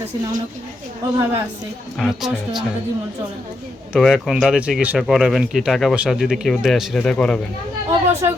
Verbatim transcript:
তো এখন দাঁতের চিকিৎসা করাবেন কি টাকা পয়সা যদি কেউ দেয় সেটা করাবেন? অবশ্যই